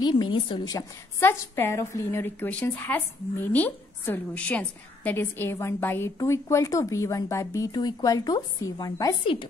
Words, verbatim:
many solutions. Such pair of linear equations has many solutions. That is A one by A two equal to B one by B two equal to C one by C two.